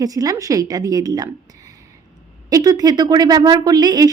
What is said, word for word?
রেখেছিলাম সেইটা দিয়ে দিলাম। একটু থেতো করে ব্যবহার করলে এই